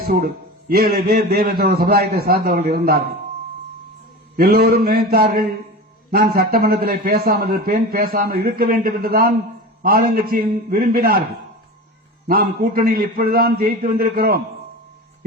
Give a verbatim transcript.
சூடும் ஏழு பேர் தேவேந்திர சமுதாயத்தை சார்ந்தவர்கள் இருந்தார்கள். எல்லோரும் நினைத்தார்கள், நான் சட்டமன்றத்தில் பேசாமல் இருப்பேன், பேசாமல் இருக்க வேண்டும் என்றுதான் ஆளுங்கட்சியின் விரும்பினார்கள். நாம் கூட்டணியில் இப்படிதான் ஜெயித்து வந்திருக்கிறோம்.